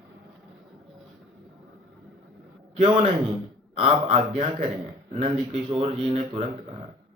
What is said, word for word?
क्यों नहीं, आप आज्ञा करें, नंदकिशोर जी ने तुरंत कहा।